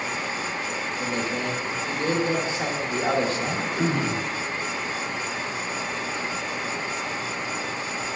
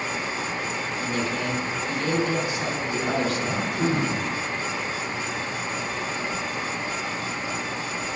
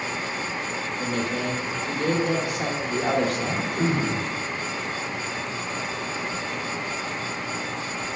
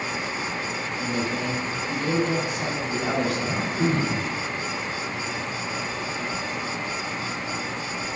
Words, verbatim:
And then we're going to check the other side.